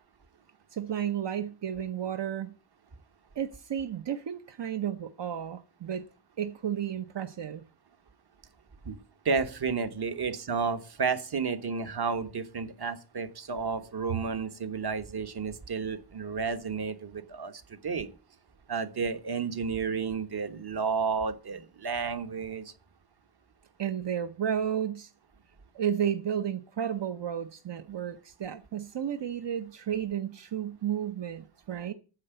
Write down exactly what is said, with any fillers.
Supplying life giving water, it's a different kind of awe, but equally impressive. Definitely, it's uh, fascinating how different aspects of Roman civilization still resonate with us today. Uh, their engineering, their law, their language. And their roads, they built incredible roads networks that facilitated trade and troop movements, right?